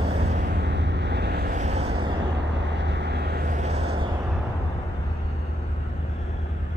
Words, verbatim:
(no speech)